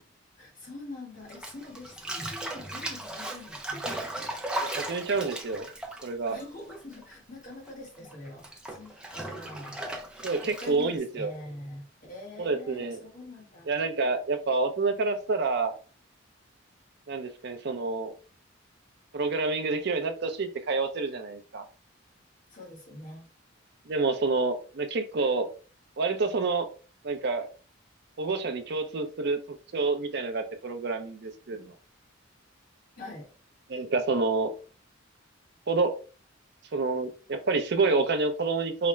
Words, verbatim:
そうなんだ。え、その別に始めちゃうんですよ。これが。なかなかですね、それは。そう結構多いんですよ。そうですね。いやなんかやっぱ大人からしたらなんですかね、そのプログラミングできるようになってほしいって通わせるじゃないですか。そうですよね。でもその結構割とそのなんか保護者に共通する特徴みたいなのがあって、プログラミングスクールの。はい。なんかその、この、その、やっぱりすごいお金を子供に